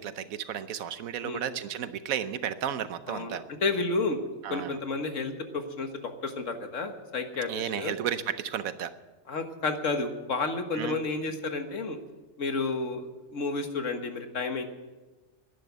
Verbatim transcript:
ఇట్లా తగ్గించుకోవడానికి సోషల్ మీడియాలో కూడా హ్మ్. చిన్న చిన్న బిట్లయన్నీ పెడతా ఉన్నారు మొత్తం అవును. అంతా. అంటే వీళ్ళు కొన్ని ఆ! కొంతమంది హెల్త్ ప్రొఫెషనల్స్ డాక్టర్స్ ఉంటారు కదా! ఏ నేను సైకియాట్రిస్ట్స్ హెల్త్ గురించి పట్టించుకోను పెద్ద. ఆ! కాదు, కాదు. వాళ్ళు హ్మ్. కొంతమంది ఏం చేస్తారంటే, మీరు మూవీస్ చూడండి, మీరు టైమింగ్